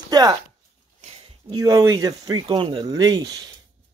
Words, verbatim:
Stop! You always a freak on the leash.